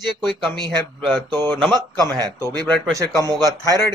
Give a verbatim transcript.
कोई कमी है तो नमक कम है तो भी ब्लड प्रेशर कम होगा, थायराइड